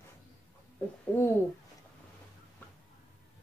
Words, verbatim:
O U